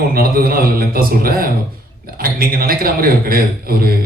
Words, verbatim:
நடந்ததுன்னா அதில் லென்த்தாக சொல்கிறேன். நீங்கள் நினைக்கிற மாதிரி அவர் கிடையாது. ஒரு